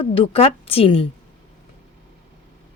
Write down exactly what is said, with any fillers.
দু কাপ চিনি,